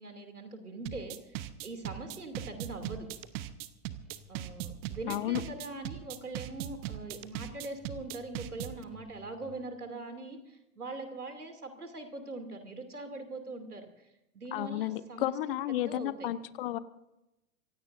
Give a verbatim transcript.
అనేది గనుక వింటే ఈ సమస్య ఇంత పెద్దది అవ్వదు. ఆహ్, వినట్లేదు అవును. కదా అని ఒకళ్ళేమో ఆహ్, మాట్లాడేస్తూ ఉంటారు. ఇంకొకళ్ళేమో నా మాట ఎలాగో వినరు కదా అని వాళ్ళకి వాళ్ళే సప్రెస్ అయిపోతూ ఉంటారు. నిరుత్సాహపడిపోతూ ఉంటారు. దీనివల్ల అవునండి. గమ్మున సమస్యలు ఏదన్నా పెద్దవవుతాయి. పంచుకోవ